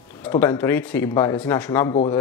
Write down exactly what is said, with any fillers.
Studentu rīcībai zināšanu apgūve